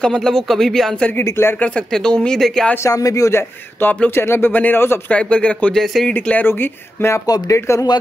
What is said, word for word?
का मतलब वो कभी भी आंसर की डिक्लेयर कर सकते हैं। तो उम्मीद है कि आज शाम में भी हो जाए। तो आप लोग चैनल पे बने रहो, सब्सक्राइब करके रखो। जैसे ही डिक्लेयर होगी मैं आपको अपडेट करूंगा।